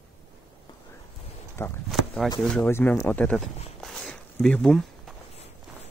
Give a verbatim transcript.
Так, давайте уже возьмем вот этот биг-бум.